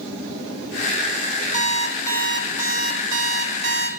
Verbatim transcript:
(no speech)